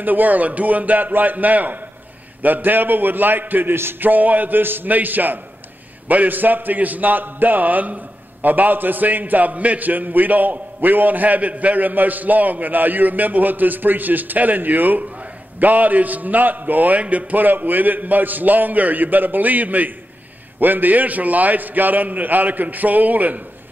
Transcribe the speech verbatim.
in the world and doing that right now. The devil would like to destroy this nation. But if something is not done about the things I've mentioned, we don't we won't have it very much longer. Now you remember what this preacher is telling you. God is not going to put up with it much longer. You better believe me. When the Israelites got under, out of control and